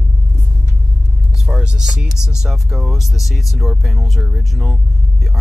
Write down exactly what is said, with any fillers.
As far as the seats and stuff goes, the seats and door panels are original. The